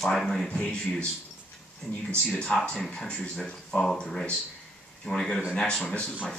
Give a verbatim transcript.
five million page views. And you can see the top ten countries that followed the race. If you want to go to the next one, this was my